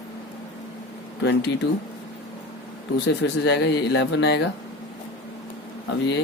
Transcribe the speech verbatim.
Twenty two, to से फिर से जाएगा, ये इलेवन आएगा। अब ये